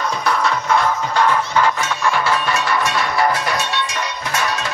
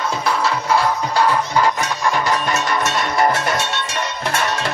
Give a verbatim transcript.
(no speech)